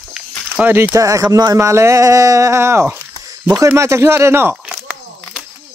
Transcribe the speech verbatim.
เฮ้ยดีใจไอ้คำน้อยมาแล้วบ่เคยมาจากเทื่อได้เนาะ